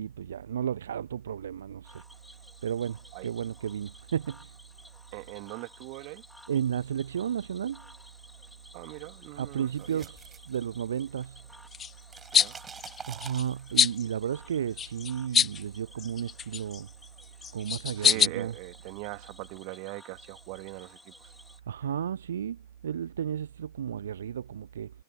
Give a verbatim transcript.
y pues ya, no lo dejaron, tuvo problemas, no sé. Pero bueno, ahí. Qué bueno que vino. ¿En dónde estuvo él ahí? En la selección nacional. Ah, mira. No, a no principios no de los noventa. Ajá, y, y la verdad es que sí les dio como un estilo como más aguerrido. Sí, eh, eh, tenía esa particularidad de que hacía jugar bien a los equipos. Ajá, sí, él tenía ese estilo como aguerrido, como que